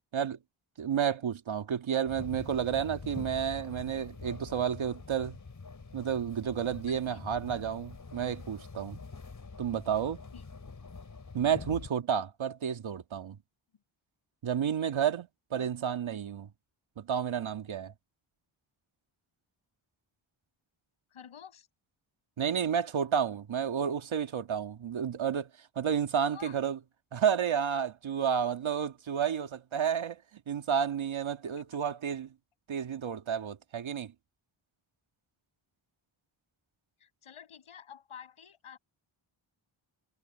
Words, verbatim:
यार मैं पूछता हूँ, क्योंकि यार मैं मेरे को लग रहा है ना कि मैं मैंने एक दो सवाल के उत्तर मतलब जो गलत दिए, मैं हार ना जाऊं। मैं एक पूछता हूँ, तुम बताओ। मैं हूँ छोटा पर तेज दौड़ता हूँ, जमीन में घर पर इंसान नहीं हूँ। बताओ मेरा नाम क्या है। खरगोश। नहीं नहीं, मैं छोटा हूँ, मैं और उससे भी छोटा हूँ द- और मतलब इंसान के चूहा। घरों अरे हाँ, चूहा। मतलब वो चूहा ही हो सकता है, इंसान नहीं है। मैं ते- चूहा तेज तेज भी दौड़ता है बहुत, है कि नहीं। चलो ठीक है, अब पार्टी आप।